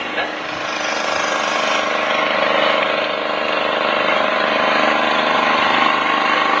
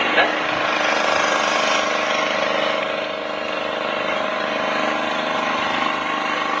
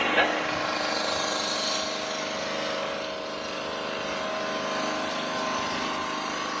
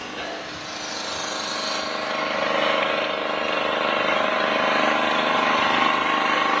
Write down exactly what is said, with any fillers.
(no speech)